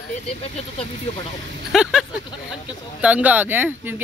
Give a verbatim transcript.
बैठे तो वीडियो बनाओ। तंग आ गए जिनके